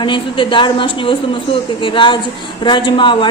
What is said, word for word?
અને શું તે દાળ માંસની વસ્તુમાં શું કે રાજ રાજમા